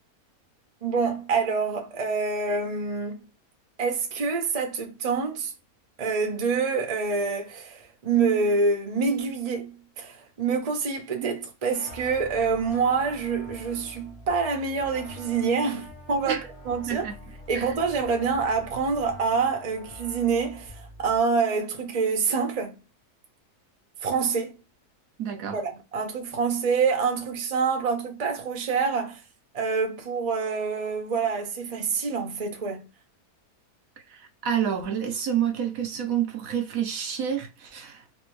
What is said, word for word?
Bon, alors, euh, est-ce que ça te tente euh, de euh, me m'aiguiller, me conseiller peut-être parce que euh, moi, je, je suis pas la meilleure des cuisinières, on va pas se mentir. Et pourtant, j'aimerais bien apprendre à euh, cuisiner un euh, truc euh, simple, français. D'accord. Voilà, un truc français, un truc simple, un truc pas trop cher, euh, pour, euh, voilà, c'est facile en fait, ouais. Alors, laisse-moi quelques secondes pour réfléchir.